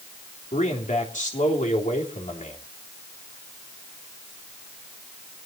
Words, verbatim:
Brian backed slowly away from the man.